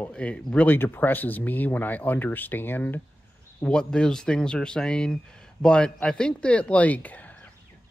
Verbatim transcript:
It really depresses me when I understand what those things are saying. But I think that, like,